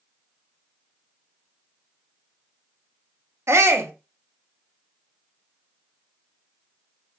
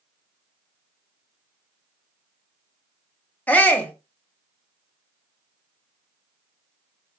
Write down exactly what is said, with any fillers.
Hey!